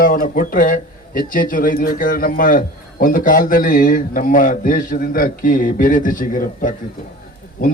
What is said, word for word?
ಕೊಟ್ಟರೆ ಹೆಚ್ಚೆಚ್ಚು ರೈತರು, ಯಾಕಂದರೆ ನಮ್ಮ ಒಂದು ಕಾಲದಲ್ಲಿ ನಮ್ಮ ದೇಶದಿಂದ ಅಕ್ಕಿ ಬೇರೆ ದೇಶಕ್ಕೆ ರಫ್ತಾಗ್ತಿತ್ತು.